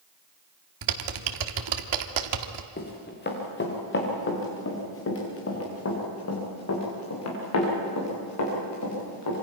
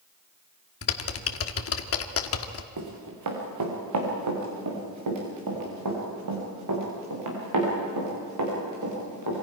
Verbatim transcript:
(no speech)